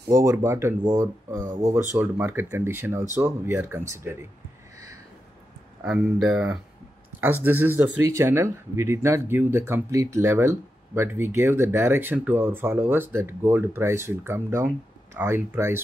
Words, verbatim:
overbought and over uh, oversold market condition also we are considering. And uh, as this is the free channel, we did not give the complete level, but we gave the direction to our followers that gold price will come down, oil price